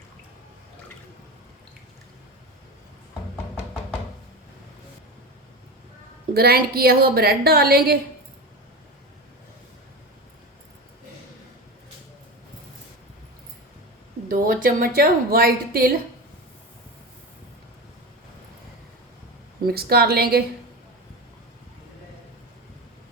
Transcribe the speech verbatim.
grind किया हुआ bread डालेंगे, दो चम्मच वाइट तिल मिक्स कर लेंगे,